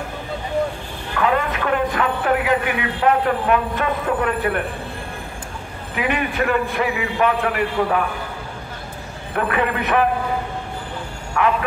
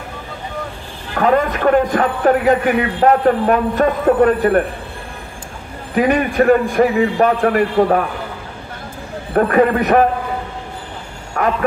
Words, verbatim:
খরচ করে সাত তারিখে একটি নির্বাচন মঞ্চস্থ করেছিলেন, তিনি ছিলেন সেই নির্বাচনের প্রধান। দুঃখের বিষয়, আপনার